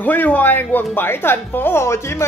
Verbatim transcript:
Huy Hoàng, quận bảy, thành phố Hồ Chí Minh.